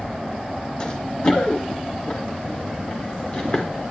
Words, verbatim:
(no speech)